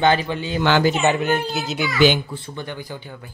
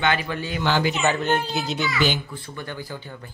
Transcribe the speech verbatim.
बारी पल्ली माँ बेटी बारी पल्ली टिके जीबे बैंक को सुबह पैसा उठेबा।